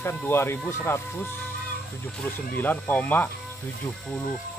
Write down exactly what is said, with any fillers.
kan dua ribu seratus tujuh puluh sembilan koma tujuh puluh